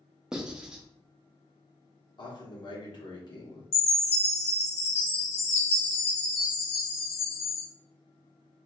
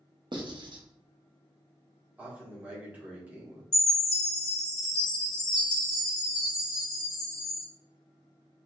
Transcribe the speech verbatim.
Often the migratory king will